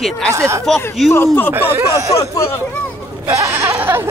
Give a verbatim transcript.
it. I said fuck you. Fuck, fuck, fuck, fuck, fuck, fuck.